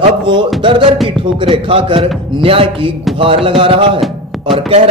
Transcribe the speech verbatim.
अब वो दर दर की ठोकरें खाकर न्याय की गुहार लगा रहा है और कह